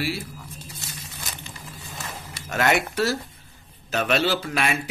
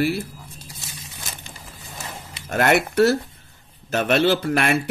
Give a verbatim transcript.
Write the value of ninety